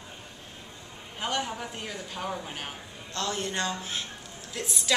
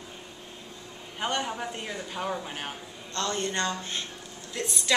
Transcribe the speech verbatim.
Hella, how about the year the power went out? Oh, you know, that